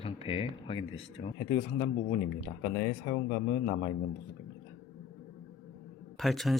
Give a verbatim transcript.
상태 확인되시죠? 헤드 상단 부분입니다. 약간의 사용감은 남아있는 모습입니다. 팔천